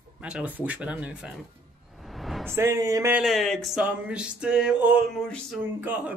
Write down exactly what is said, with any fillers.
Ben fuş bedem nefhem. Seni melek sanmıştım, olmuşsun kahve.